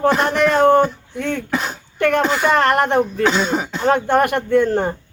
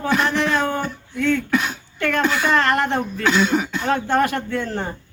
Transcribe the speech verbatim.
কথা নেই ও টাকা পয়সা আলাদা দিন আমার দাওয়ার সাথে দেন না